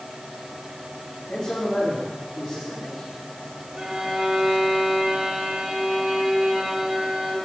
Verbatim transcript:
And some of other pieces of